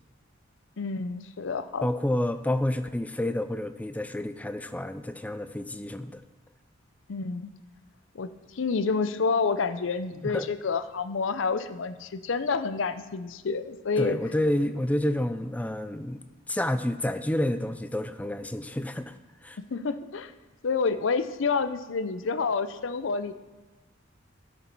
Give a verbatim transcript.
嗯，是的，包好，括包括是可以飞的，或者可以在水里开的船，在天上的飞机什么的。嗯，我听你这么说，我感觉你对这个航模还有什么，你是真的很感兴趣，所以，对，我对我对这种嗯驾具载具类的东西都是很感兴趣的。所以我我也希望就是你之后生活里。